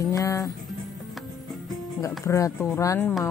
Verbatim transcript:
nggak beraturan mau